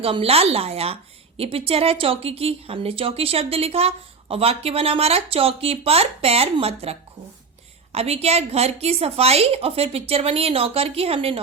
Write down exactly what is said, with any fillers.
गमला लाया। ये पिक्चर है चौकी की, हमने चौकी शब्द लिखा और वाक्य बना हमारा चौकी पर पैर मत रखो। अभी क्या है, घर की सफाई और फिर पिक्चर बनी है नौकर की, हमने